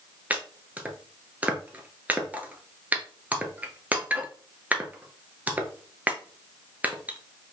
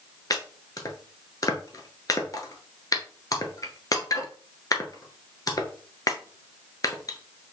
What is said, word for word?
(no speech)